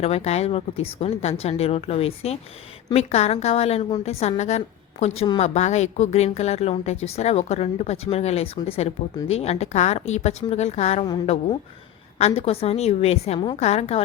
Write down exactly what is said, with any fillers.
ఇరవై కాయల వరకు తీసుకొని దంచండి రోట్లో వేసి. మీకు కారం కావాలనుకుంటే సన్నగా కొంచెం బాగా ఎక్కువ గ్రీన్ కలర్లో ఉంటాయి చూస్తారా, ఒక రెండు పచ్చిమిరకాయలు వేసుకుంటే సరిపోతుంది. అంటే కారం ఈ పచ్చిమిరకాయలు కారం ఉండవు, అందుకోసమని ఇవి వేసాము. కారం కావాలి